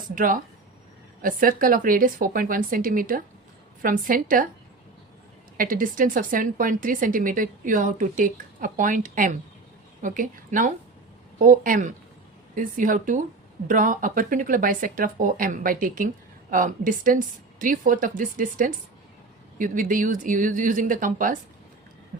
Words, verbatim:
Draw a circle of radius four point one centimeter. From center at a distance of seven point three centimeter, you have to take a point M. Okay, now O M is, you have to draw a perpendicular bisector of O M by taking um, distance three fourths of this distance you, with the use you, using the compass.